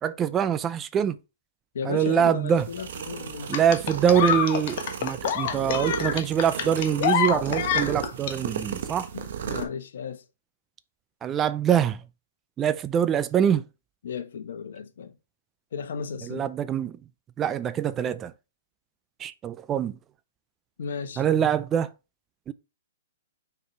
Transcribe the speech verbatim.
ركز بقى، ما يصحش كده. يا هل باشا اللاعب ايوه، ده ركز. لعب في الدوري ال... ما... ك- انت قلت ما كانش بيلعب في الدوري الانجليزي، بعد ما قلت كان بيلعب في الدوري الانجليزي صح؟ معلش اسف. هل اللاعب ده لعب في الدوري الاسباني؟ لعب في الدوري الاسباني. كده خمس اسئله. اللاعب ده كان، لا ده كده ثلاثة. طب خم. ماشي. هل اللاعب ده